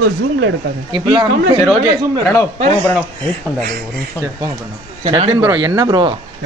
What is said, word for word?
ஜூம்ல எடுக்காத இப்பலாம் சரி ஓகே பிரணவ் போங்க பிரணவ் வெயிட் பண்றாரு ஒரு நிமிஷம் போங்க பிரணவ் சரி ப்ரோ என்ன ப்ரோ